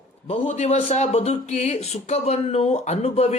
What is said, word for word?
ಬಹು ದಿವಸ ಬದುಕಿ ಸುಖವನ್ನು ಅನುಭವಿ